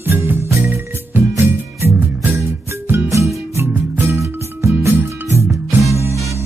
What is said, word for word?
(no speech)